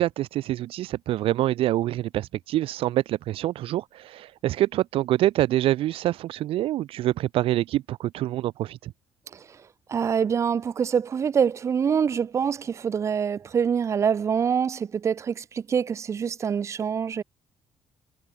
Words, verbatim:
Déjà, tester ces outils, ça peut vraiment aider à ouvrir les perspectives sans mettre la pression toujours. Est-ce que toi, de ton côté, tu as déjà vu ça fonctionner ou tu veux préparer l'équipe pour que tout le monde en profite? Heu et bien, pour que ça profite avec tout le monde, je pense qu'il faudrait prévenir à l'avance et peut-être expliquer que c'est juste un échange